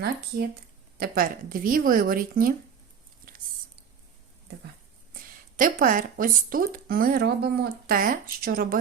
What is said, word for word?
накид. Тепер дві виворітні. Раз, два. Тепер ось тут ми робимо те, що робили